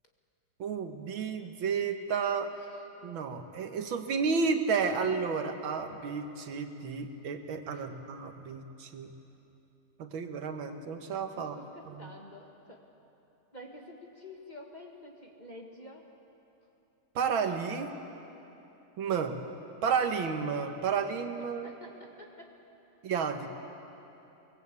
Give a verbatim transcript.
U, B, Z, no, e, e sono finite. Allora, A, B, C, D, E, E, ah, no, A, B, C. Guarda, io veramente non ce la Non sto faccio. scherzando. Cioè, dai, che è semplicissimo, pensaci. Leggilo. Parali, M, paralim, paralim, iadi.